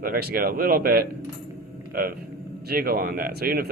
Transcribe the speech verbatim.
So I've actually got a little bit of jiggle on that. So even if